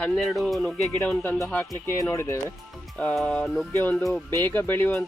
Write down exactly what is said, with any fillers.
ಹನ್ನೆರಡು ನುಗ್ಗೆ ಗಿಡವನ್ನು ತಂದು ಹಾಕಲಿಕ್ಕೆ ನೋಡಿದ್ದೇವೆ. ನುಗ್ಗೆ ಒಂದು ಬೇಗ ಬೆಳೆಯುವಂಥ